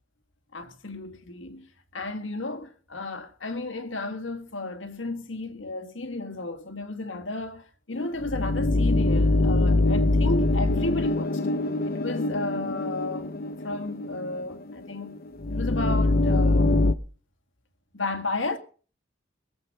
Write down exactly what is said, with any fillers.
Absolutely. And you know, uh, I mean, in terms of uh, different se- uh, serials, also, there was another, you know, there was another serial. Uh, I think everybody watched. It was uh, from, uh, I think it was about uh, vampires.